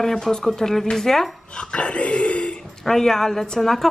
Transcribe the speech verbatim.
polską telewizję. A ja lecę na kawę.